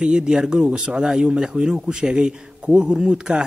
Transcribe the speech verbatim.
iyo diyaar garowga socda ayuu madaxweynuhu ku sheegay kuwa hormuudka